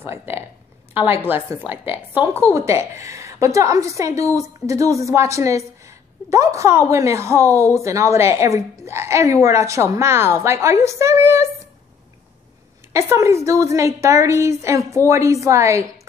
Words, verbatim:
like that. I like blessings like that. So I'm cool with that. But I'm just saying, dudes, the dudes is watching this, don't call women hoes and all of that every every word out your mouth. Like, are you serious? And some of these dudes in their thirties and forties, like,